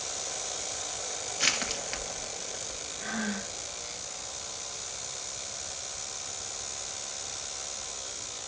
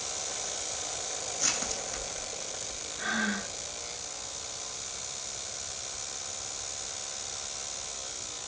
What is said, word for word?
(no speech)